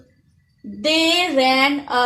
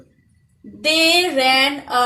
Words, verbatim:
They ran